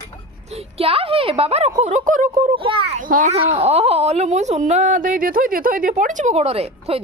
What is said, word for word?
क्या है बाबा रखो रुको रुको रुको हाँ हाँ ओहो ओलो मो सुना दे दिए थोई दिए थोई दिए पड़ी गोड़ रे थोई